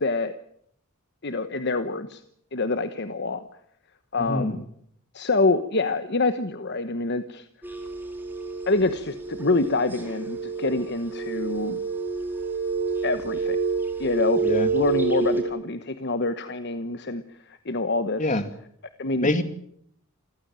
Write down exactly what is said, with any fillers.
that, you know, in their words, you know, that I came along. Um, mm. So, yeah, you know, I think you're right. I mean, it's, I think it's just really diving in, just getting into everything, you know, yeah. learning more about the company, taking all their trainings and, you know, all this. Yeah. I mean, making